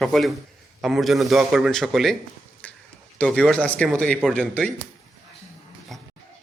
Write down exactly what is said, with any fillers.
সকলে আম্মুর জন্য দোয়া করবেন সকলে। তো ভিউয়ার্স, আজকের মতো এই পর্যন্তই।